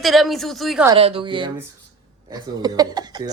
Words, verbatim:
Tiramisu ही खा रहा है तू ये। ऐसे हो गया